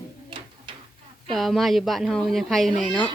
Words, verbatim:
ก็มาอยู่บ้านเฮายังใครแน่เนาะ